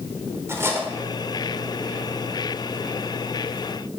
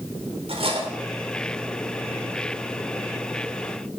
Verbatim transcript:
(no speech)